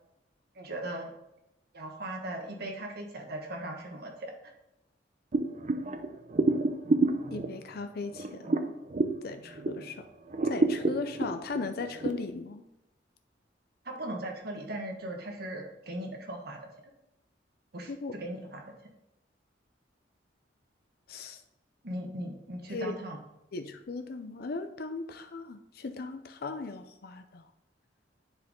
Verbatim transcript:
你觉得你要花的一杯咖啡钱在车上是什么钱？一杯咖啡钱在车上，在车上，它能在车里吗？它不能在车里，但是就是它是给你的车花的钱，不是不是给你花的钱。你你你去当趟，洗车的吗？哎呦，当趟去当趟要花的。